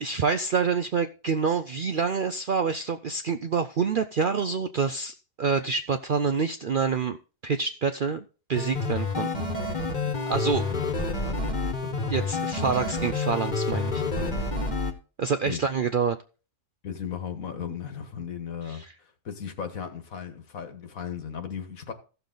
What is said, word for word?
Ich weiß leider nicht mehr genau, wie lange es war, aber ich glaube, es ging über hundert Jahre so, dass äh, die Spartaner nicht in einem Pitched Battle besiegt werden konnten. Also, jetzt Phalanx gegen Phalanx meine ich. Es hat echt lange gedauert. Bis überhaupt mal irgendeiner von denen, äh, bis die Spartiaten fall, fall, gefallen sind. Aber die Sp